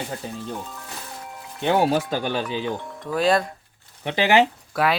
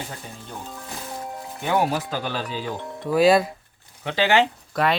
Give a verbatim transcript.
ઘટે નહીં જો કેવો મસ્ત કલર છે જો તો યાર ઘટે કાંઈ કાંઈ